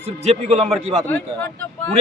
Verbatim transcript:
सिर्फ जेपी गोलंबर की बात नहीं कर रहा हूँ, पूरे